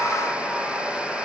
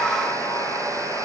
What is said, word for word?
(no speech)